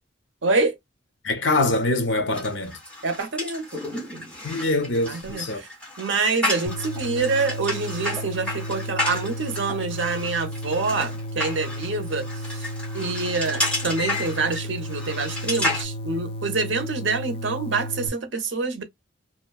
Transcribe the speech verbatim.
Oi? É casa mesmo ou é apartamento? É apartamento. Meu Deus do Apartamento. céu. Mas a gente se vira. Hoje em dia, assim, já ficou aquela. Há muitos anos já a minha avó, que ainda é viva, e eh, também tem vários filhos, meu, tem vários primos. hum, Os eventos dela, então, bate sessenta pessoas